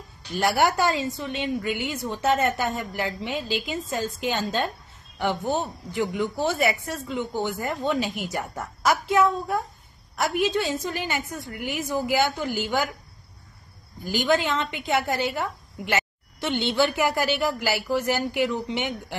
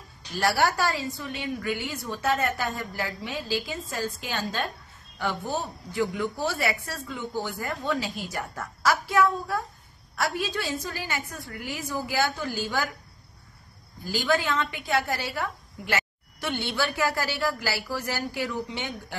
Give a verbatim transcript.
लगातार insulin release होता रहता है ब्लड में, लेकिन सेल्स के अंदर वो जो ग्लूकोज, एक्सेस ग्लूकोज है वो नहीं जाता। अब क्या होगा, अब ये जो इंसुलिन एक्सेस रिलीज हो गया तो लीवर लीवर यहाँ पे क्या करेगा, तो लीवर क्या करेगा, ग्लाइकोजन के रूप में